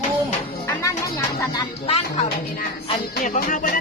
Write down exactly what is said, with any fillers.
อันนั้นนั่นยังสันอันบ้านเขาเลยนี่นะอันเนี่ยของเขาไป